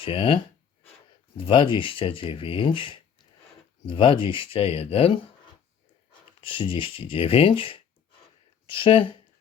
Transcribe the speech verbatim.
dwadzieścia dziewięć, dwadzieścia jeden, trzydzieści dziewięć, trzy,